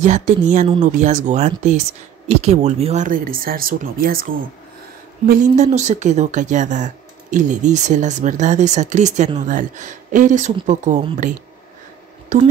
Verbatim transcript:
ya tenían un noviazgo antes y que volvió a regresar su noviazgo. Melinda no se quedó callada y le dice las verdades a Cristian Nodal. Eres un poco hombre.